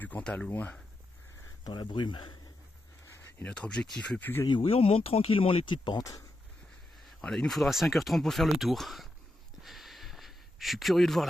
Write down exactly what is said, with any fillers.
Vu qu'on t'a loin, dans la brume, et notre objectif le plus gris, oui on monte tranquillement les petites pentes. Voilà, il nous faudra cinq heures trente pour faire le tour. Je suis curieux de voir la